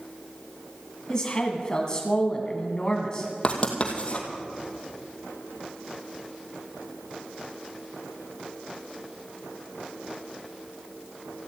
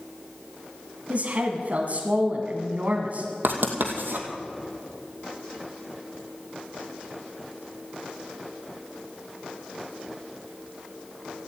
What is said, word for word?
His head felt swollen and enormous.